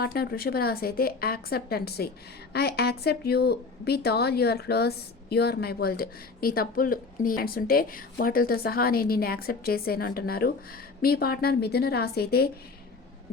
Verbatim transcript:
Partner వృషభ రాశి అయితే acceptancy. I accept you with all your flows, you are my world. నీ తప్పులు నీ హ్యాండ్స్ ఉంటే వాటితో సహా నేను నిన్ను యాక్సెప్ట్ చేసాను అంటున్నారు. మీ పార్ట్నర్ మిథున రాశి అయితే